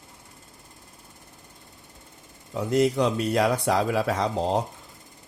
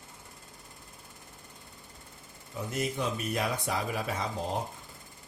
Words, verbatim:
ตอนนี้ก็มียารักษาเวลาไปหาหมอ